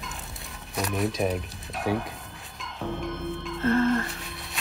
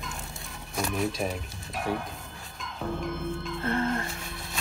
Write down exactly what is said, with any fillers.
Or name tag, I think. Uh,